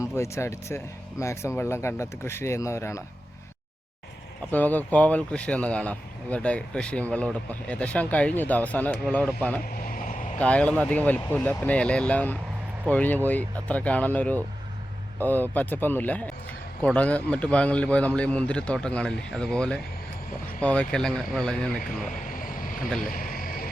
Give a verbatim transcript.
Pump വെച്ച് അടിച്ച് maximum വെള്ളം കണ്ടെത്തി കൃഷി ചെയ്യുന്നവരാണ്. അപ്പോൾ നമുക്ക് കോവൽ കൃഷി ഒന്ന് കാണാം. ഇവരുടെ കൃഷിയും വിളവെടുപ്പും ഏകദേശം കഴിഞ്ഞു. ഇത് അവസാന വിളവെടുപ്പാണ്. കായകളൊന്നും അധികം വലിപ്പമില്ല, പിന്നെ ഇലയെല്ലാം പൊഴിഞ്ഞു പോയി, അത്ര കാണാനൊരു പച്ചപ്പൊന്നുമില്ല. കുടക് മറ്റു ഭാഗങ്ങളിൽ പോയി നമ്മൾ ഈ മുന്തിരിത്തോട്ടം കാണില്ലേ, അതുപോലെ കോവയ്ക്കെല്ലാം വിളഞ്ഞ് നിൽക്കുന്നത് കണ്ടല്ലേ.